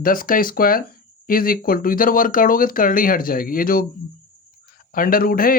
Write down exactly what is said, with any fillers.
दस का square is equal to, इधर वर्क करोगे तो करनी हट जाएगी, ये जो अंडर रूट है